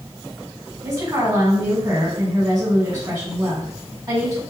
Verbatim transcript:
Mister Carlyle knew her and her resolute expression well. At each